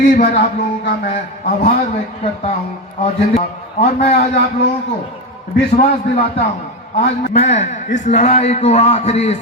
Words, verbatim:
जिंदगी भर आप लोगों का मैं आभार व्यक्त करता हूं और जिंदगी और मैं आज आप लोगों को विश्वास दिलाता हूं, आज मैं इस लड़ाई को आखिरी